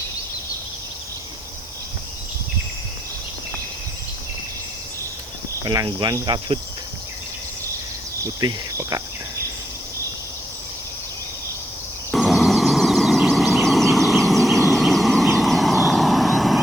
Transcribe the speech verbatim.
Penanggungan kabut putih pekat.